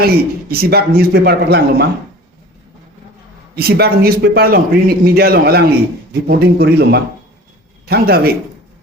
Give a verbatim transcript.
isibak newspaper paklang loma isibak newspaper long print media long alang ni reporting kori loma thang dawe